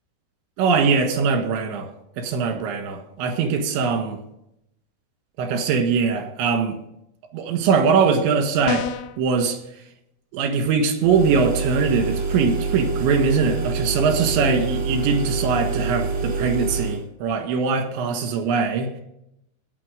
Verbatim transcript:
Oh yeah, it's a no-brainer. It's a no-brainer. I think it's um like I said, yeah. Um w- sorry, what I was gonna say was like if we explore the alternative, it's pretty it's pretty grim, isn't it? Like so let's just say you, you did decide to have the pregnancy, right? Your wife passes away